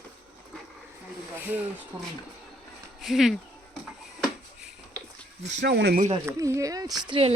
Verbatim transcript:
Vou puxar uma, é muito legal.